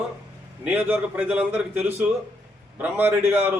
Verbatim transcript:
నియోజకవర్గ ప్రజలందరికీ తెలుసు, బ్రహ్మారెడ్డి గారు